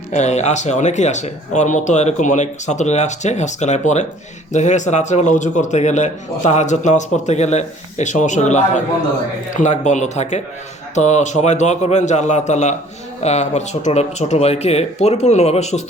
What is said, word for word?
আসে, অনেকেই আসে, ওর মতো এরকম অনেক ছাত্ররা আসছে হাফখানায় পড়ে। দেখা গেছে রাত্রেবেলা উজু করতে গেলে, তাহাজ্জুদ নামাজ পড়তে গেলে এই সমস্যাগুলো হয়, নাক বন্ধ থাকে। তো সবাই দোয়া করবেন যে আল্লাহ তাআলা আমার ছোট ছোট ভাইকে পরিপূর্ণভাবে সুস্থ